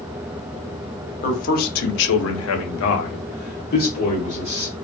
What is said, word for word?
her first two children having died, this boy was